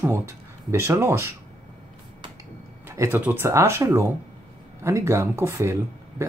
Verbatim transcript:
מאות בשלוש. את התוצאה שלו אני גם כופל